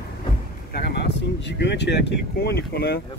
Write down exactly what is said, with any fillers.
Cara, massa, hein? Gigante, é aquele cônico, né?